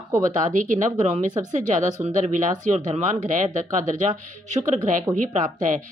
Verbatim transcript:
आपको बता दें कि नवग्रहों में सबसे ज़्यादा सुंदर, विलासी और धनवान ग्रह का दर्जा शुक्र ग्रह को ही प्राप्त है।